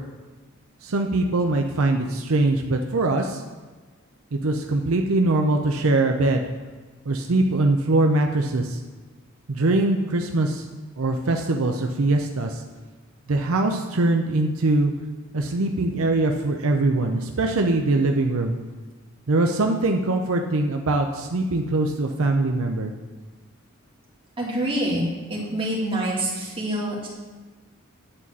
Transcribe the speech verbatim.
Some people might find it strange, but for us, it was completely normal to share a bed or sleep on floor mattresses. During Christmas or festivals or fiestas, the house turned into a sleeping area for everyone, especially the living room. There was something comforting about sleeping close to a family member. Agree, it made nights feel